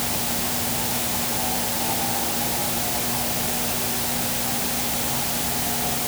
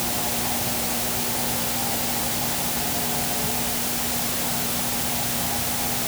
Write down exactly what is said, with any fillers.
(no speech)